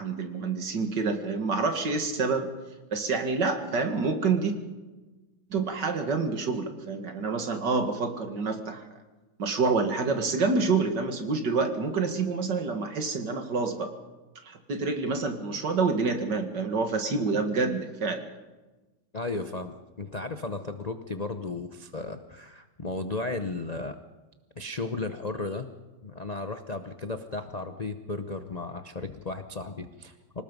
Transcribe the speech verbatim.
عند المهندسين كده فاهم، ما اعرفش ايه السبب، بس يعني لا فاهم ممكن دي تبقى حاجه جنب شغلك فاهم. يعني انا مثلا اه بفكر ان انا افتح مشروع ولا حاجه بس جنب شغلي فاهم، ما اسيبوش دلوقتي، ممكن اسيبه مثلا لما احس ان انا خلاص بقى حطيت رجلي مثلا في المشروع ده والدنيا تمام فاهم، اللي هو فاسيبه ده بجد فعلا. ايوه فاهم. انت عارف انا تجربتي برضو في موضوع ال- الشغل الحر ده. انا رحت قبل كده فتحت عربية برجر مع شركة واحد صاحبي.